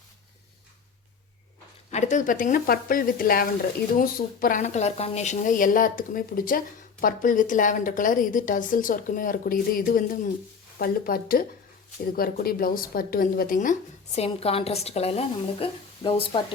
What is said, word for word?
அடுத்தது பார்த்திங்கன்னா purple with lavender. இதுவும் சூப்பரான கலர் காம்பினேஷனுங்க. எல்லாத்துக்குமே பிடிச்ச பர்பிள் வித் லாவெண்டர் கலர். இது டசல்ஸ் ஒர்க்குமே வரக்கூடியது. இது வந்து பல்லு பாட்டு, இதுக்கு வரக்கூடிய ப்ளவுஸ் பாட்டு வந்து பார்த்திங்கன்னா சேம் கான்ட்ராஸ்ட் கலரில் நம்மளுக்கு ப்ளவுஸ் பாட்டு